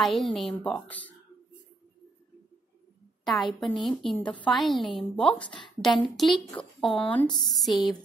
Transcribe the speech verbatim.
file name box. Type a name in the file name box, then click on save